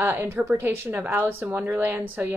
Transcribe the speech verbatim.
uh, interpretation of Alice in Wonderland. So you